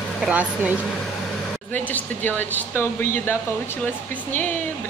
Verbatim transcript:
красный. Знаете, что делать, чтобы еда получилась вкуснее?